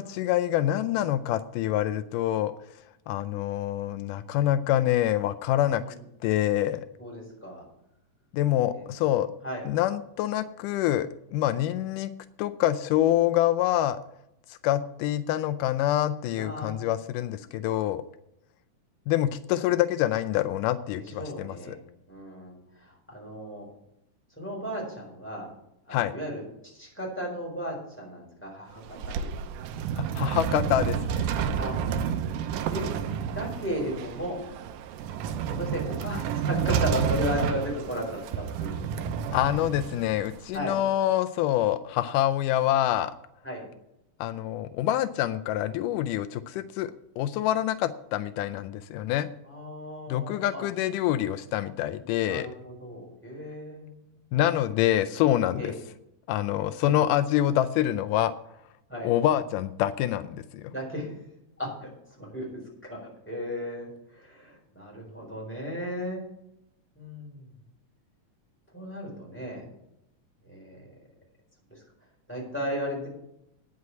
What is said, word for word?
違いが何なのかって言われると、あの、なかなかね、わからなくって、でも、そう、はい。なんとなく、ま、ニンニクとか生姜は使っていたのかなっていう感じはするんですけど、でもきっとそれだけじゃないんだろうなっていうでし気はしてます。ょうね。うん。あの、そのおばあちゃんは、あの、いはい。わゆる父方のおばあちゃんなんですか？母方？あ、母方ですね。で、だけれども、ひょっとしてお母さん方はどれぐらいから出てこられたんですか？あのですね、うちはい。の、そう、母親は、はい。あの、おばあちゃんから料理を直接教わらなかったみたいなんですよね。あ独学あ、で料理をしたみたいなるで、ほど。へえ。なので、そうなんです。ええ。あの、その味を出せるのは、はい。おばあちゃんだけなんですよ。だけあ、そうですか。へえ。なるほどね。うん。となるとね、ええ、そうですか。大体あれで